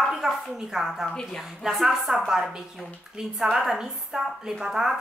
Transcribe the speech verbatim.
paprika affumicata, vediamo. La salsa barbecue, l'insalata mista, le patate